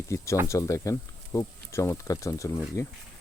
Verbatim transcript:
কি চঞ্চল দেখেন, খুব চমৎকার চঞ্চল মুরগি।